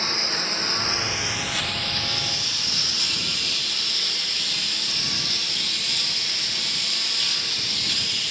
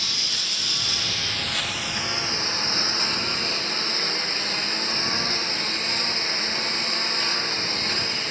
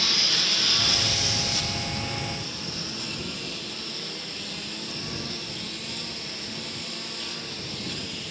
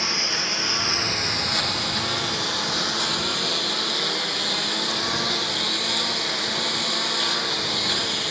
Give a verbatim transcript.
(no speech)